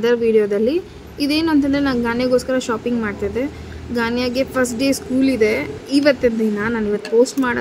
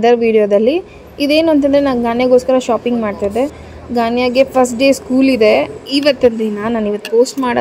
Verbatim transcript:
ಇದರ ವಿಡಿಯೋದಲ್ಲಿ ಇದೇನು ಅಂತಂದರೆ ನಾನು ಗಾನ್ಯಾಗೋಸ್ಕರ ಶಾಪಿಂಗ್ ಮಾಡ್ತಿದ್ದೆ. ಗಾನ್ಯಾಗೆ ಫಸ್ಟ್ ಡೇ ಸ್ಕೂಲ್ ಇದೆ ಇವತ್ತಿನ ದಿನ. ನಾನು ಇವತ್ತು ಪೋಸ್ಟ್ ಮಾಡೋ